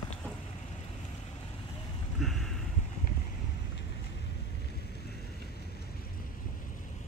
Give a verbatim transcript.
(no speech)